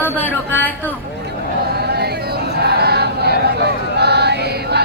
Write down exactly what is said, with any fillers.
wabarakatuh.